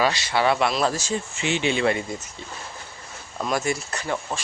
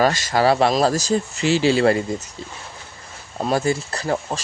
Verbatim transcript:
আমরা সারা বাংলাদেশে free delivery দিয়ে থাকি। আমাদের এখানে